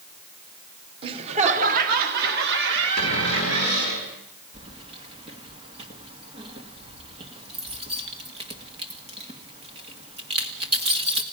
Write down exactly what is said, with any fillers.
(no speech)